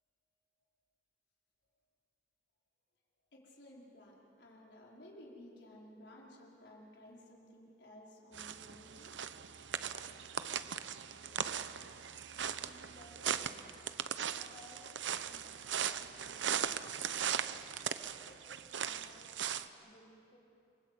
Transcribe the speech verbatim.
Excellent plan. And uh, maybe we can branch out and try something else on the weekend. Like about um, like uh, I will cook